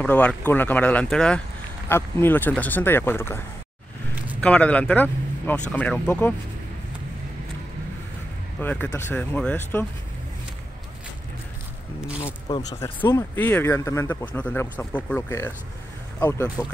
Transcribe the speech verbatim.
A probar con la cámara delantera a mil ochenta sesenta y a cuatro K. Cámara delantera, vamos a caminar un poco a ver qué tal se mueve esto. No podemos hacer zoom y evidentemente pues no tendremos tampoco lo que es autoenfoque.